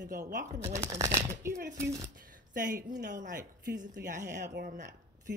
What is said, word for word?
go walking away from something, even if you say, you know, like physically I have or I'm not